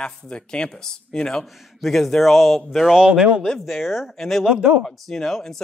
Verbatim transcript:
half the campus, you know, because they're all, they're all, they all live there and they love dogs, you know, and so